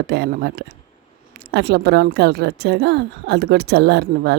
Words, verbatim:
అవుతాయి అన్నమాట. అట్లా బ్రౌన్ కలర్ వచ్చాక అది కూడా చల్లారనివ్వాలి.